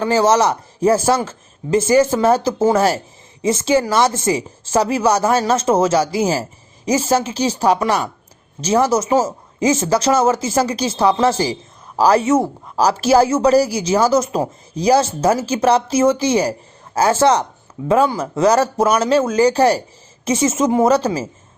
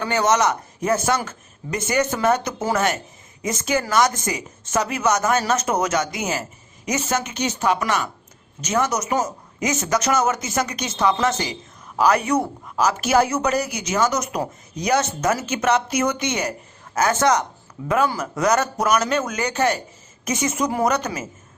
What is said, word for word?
करने वाला यह शंख विशेष महत्वपूर्ण है। इसके नाद से सभी बाधाएं नष्ट हो जाती हैं। इस शंख की स्थापना, जी हाँ दोस्तों, इस दक्षिणावर्ती शंख की स्थापना से आयु, आपकी आयु बढ़ेगी। जी हाँ दोस्तों, यश धन की प्राप्ति होती है। ऐसा ब्रह्म वैवर्त पुराण में उल्लेख है। किसी शुभ मुहूर्त में